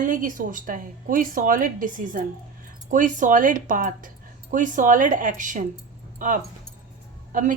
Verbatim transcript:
की सोचता है, कोई सॉलिड डिसीज़न, कोई सॉलिड पाथ, कोई सॉलिड एक्शन। अब अब मैं